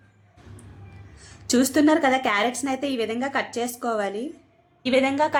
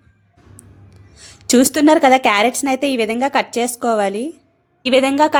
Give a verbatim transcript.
చూస్తున్నారు కదా, క్యారెట్స్ని అయితే ఈ విధంగా కట్ చేసుకోవాలి. ఈ విధంగా